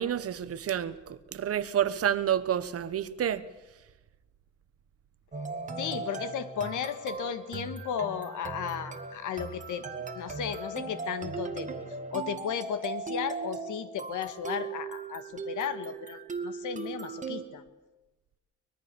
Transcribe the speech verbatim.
y no se solucionan reforzando cosas, ¿viste? Sí, porque es exponerse todo el tiempo a, a, a lo que te, no sé, no sé qué tanto te, o te puede potenciar o sí te puede ayudar a, a superarlo, pero no sé, es medio masoquista.